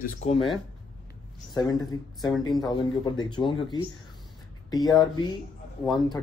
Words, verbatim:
जिसको मैं seventy seventeen thousand के ऊपर देख चुका हूँ, क्योंकि T R B one thirty